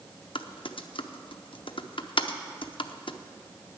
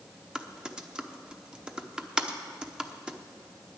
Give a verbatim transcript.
(no speech)